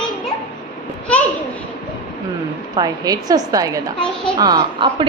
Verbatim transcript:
five heads వస్తాయి కదా, అప్పుడు